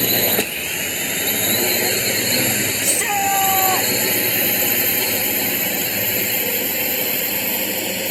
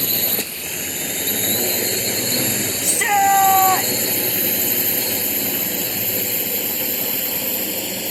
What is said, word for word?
(no speech)